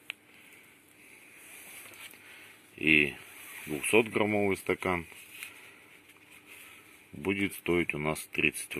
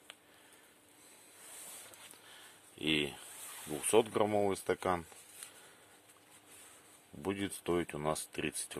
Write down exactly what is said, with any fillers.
И двухсотграммовый стакан будет стоить у нас тридцать рублей.